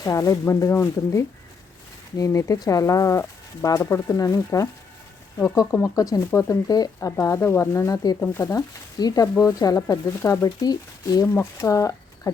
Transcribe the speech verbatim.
చాలా ఇబ్బందిగా ఉంటుంది. నేనైతే చాలా బాధపడుతున్నాను. ఇంకా ఒక్కొక్క మొక్క చనిపోతుంటే ఆ బాధ వర్ణనాతీతం కదా. ఈ టబ్బు చాలా పెద్దది కాబట్టి ఏ మొక్క